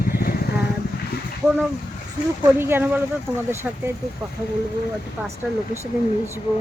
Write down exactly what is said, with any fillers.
কোনো শুরু করি কেন বলো তো, তোমাদের সাথে একটু কথা বলবো, একটু পাঁচটা লোকের সাথে মিশবো।